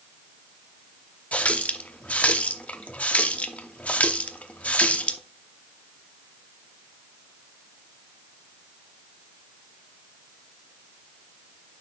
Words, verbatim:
(no speech)